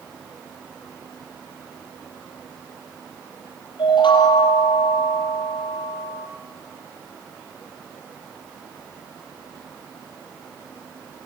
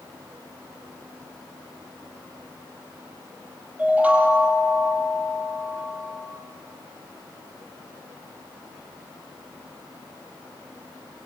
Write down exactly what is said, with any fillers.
(no speech)